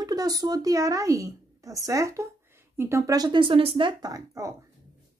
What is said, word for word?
da sua tiara aí, tá certo? Então, preste atenção nesse detalhe, ó.